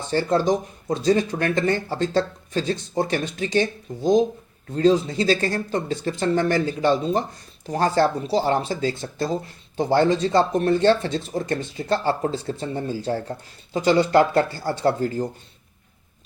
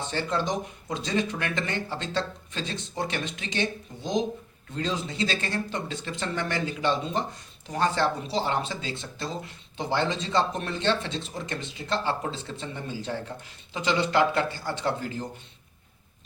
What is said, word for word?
Share कर दो। और जिन स्टूडेंट ने अभी तक फिजिक्स और केमिस्ट्री के वो वीडियोस नहीं देखे हैं तो डिस्क्रिप्शन में मैं लिंक डाल दूंगा, तो वहां से आप उनको आराम से देख सकते हो। तो बायोलॉजी का आपको मिल गया, फिजिक्स और केमिस्ट्री का आपको डिस्क्रिप्शन में मिल जाएगा। तो चलो स्टार्ट करते हैं आज का वीडियो।